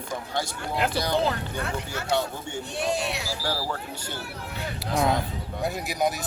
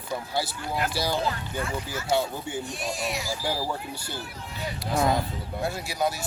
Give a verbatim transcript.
from high school on down, then we'll be a power, we'll be a, a, a better working machine. That's all how I feel about it. Imagine getting all these